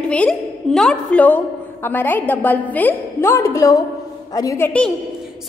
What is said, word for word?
will not flow. Am I right? The bulb will not glow. Are you getting?